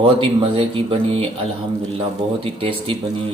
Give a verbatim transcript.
बहुत ही मज़े की बनी, अल्हम्दुलिल्लाह बहुत ही टेस्टी बनी।